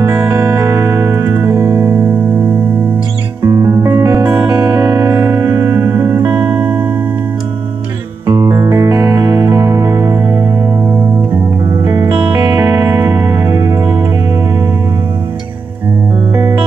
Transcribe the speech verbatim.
(no speech)